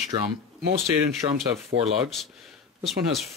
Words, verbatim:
drum. Most eight inch drums have four lugs. This one has